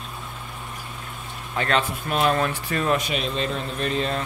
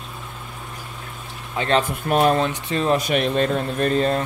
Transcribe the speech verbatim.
I got some smaller ones too, I'll show you later in the video.